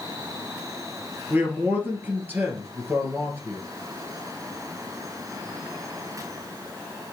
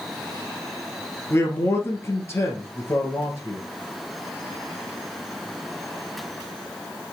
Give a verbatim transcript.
We are more than content with our lot here.